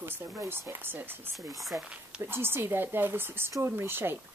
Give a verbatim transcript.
course they're rose hips, so it's silly to say. But do you see they're, they're this extraordinary shape.